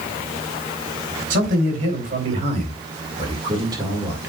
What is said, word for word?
Something had hit him from behind, but he couldn't tell what.